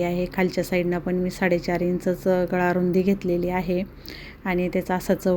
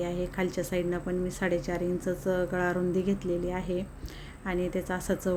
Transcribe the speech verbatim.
आहे. खालच्या साईडनं पण मी साडेचार इंचच गळा रुंदी घेतलेली आहे आणि त्याचा असा चौ